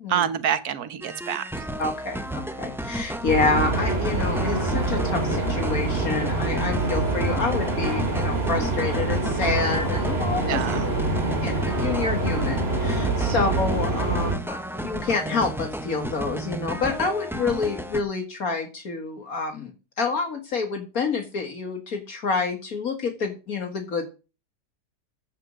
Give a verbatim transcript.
on the back end when he gets back. Okay, okay. Yeah, I, you know, it's such a tough situation. I, I feel for you. I would be, you know, frustrated and sad and just, Yeah. and you- you're human. So, um, you can't help but feel those, you know. But I would really, really try to, um, oh, I would say it would benefit you to try to look at the, you know, the good